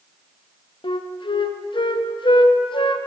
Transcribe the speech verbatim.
(no speech)